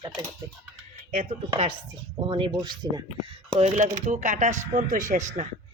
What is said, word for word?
চারটে চারটে এতটুকু কাটছি ওখানে বসছি না। তো এগুলো কিন্তু কাটা পর্যন্ত শেষ না।